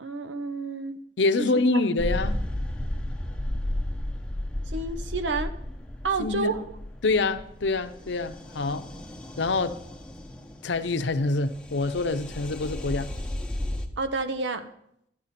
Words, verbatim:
嗯嗯，也是说英语的呀。新西兰、澳新西兰，洲。对呀，对呀，对呀。好，然后猜继续猜城市，我说的是城市，不是国家。澳大利亚。